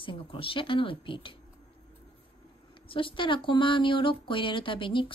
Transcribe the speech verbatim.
single crochet and repeat。そしたら細編みをろっこ入れるたびに